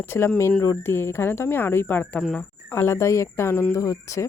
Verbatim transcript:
যাচ্ছিলাম main road দিয়ে, এখানে তো আমি আরোই পারতাম না। আলাদাই একটা আনন্দ হচ্ছে।